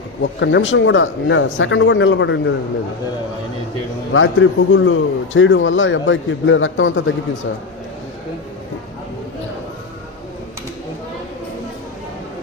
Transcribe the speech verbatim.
ఒక్క నిమిషం కూడా సెకండ్ కూడా నిలబడింది లేదు. రాత్రి పొగుళ్ళు చేయడం వల్ల అబ్బాయికి రక్తం అంతా తగ్గిపోయింది సార్.